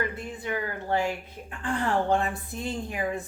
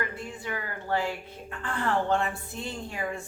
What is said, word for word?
These are like, uh, what I'm seeing here is